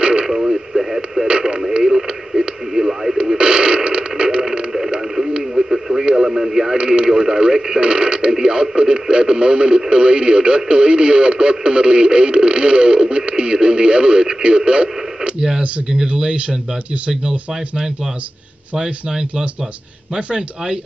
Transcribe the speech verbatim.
microphone, it's the headset from Hale, it's the Elite with the element, and I'm zooming with the three element Yagi in your direction, and the output is at the moment it's the radio. Just the radio, approximately eight zero whiskeys in the average. Q S L? Yes, congratulations, but you signal five nine plus, five nine plus plus. My friend, I